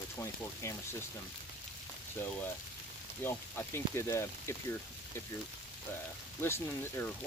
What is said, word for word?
a twenty-four camera system. So, uh, you know, I think that uh, if you're if you're uh, listening or